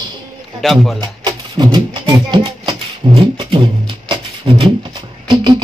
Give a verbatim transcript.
डफ वाला